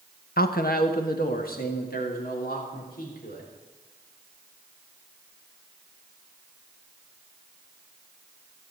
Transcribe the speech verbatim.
How can I open the door, seeing that there is no lock and key to it?